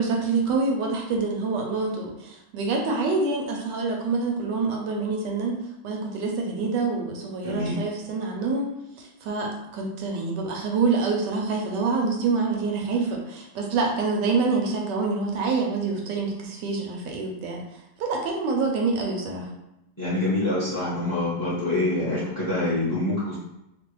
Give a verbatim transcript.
بشكل قوي وواضح جدًا إن هو الله أنتم بجد عادي يعني أصل هاقول لك هُم مثلًا كلّهم أكبر منّي سِنًّا وأنا كنت لسه جديدة وصغيّرة شوية في السِن عنّهم، فكنت يعني بابقى خجولة أوي بصراحة وخايفة، اللي هو أقعد وسطيهم أعمل إيه أنا خايفة، بس لأ كانوا دايمًا يعني بيشجعوني اللي هو تعالي اقعدي وافطري ما تتكسفيش مش عارفة إيه وبتاع، فلأ كان الموضوع جميل أوي بصراحة. يعني جميل أوي الصراحة إن هُم برضه إيه، عرفوا كده يضموكِ